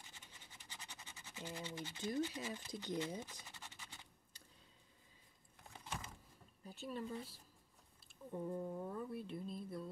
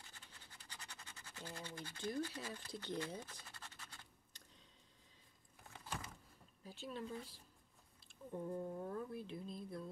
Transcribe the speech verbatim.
And we do have to get matching numbers, or we do need the